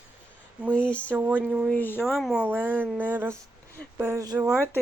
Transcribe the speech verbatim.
Ми сьогодні уїжджаємо, але не роз... переживайте.